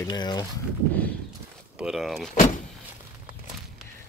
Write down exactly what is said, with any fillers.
now, but um